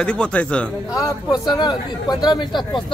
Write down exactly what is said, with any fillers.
कधी पोचायचं? पंधरा मिनिटात पोचतो.